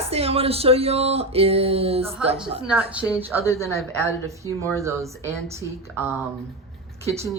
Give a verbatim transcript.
Last thing I want to show y'all is the hutch has not changed other than I've added a few more of those antique um, kitchen